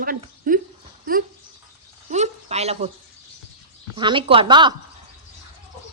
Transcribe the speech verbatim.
กันฮึฮึฮึไปแล้วคุณหาไม่กวาดบ่